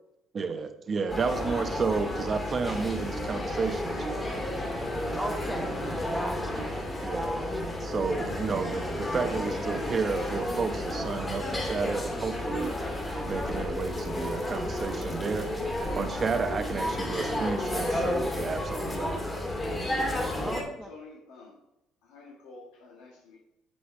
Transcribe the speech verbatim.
Yeah, yeah, that was more so because I plan on moving this conversation with you. Okay. So, you know, the, the fact that we're still here, there are folks that sign up and chat, hopefully making their way to the conversation there. On Chatter, I can actually do a screen share and show what the app's all about.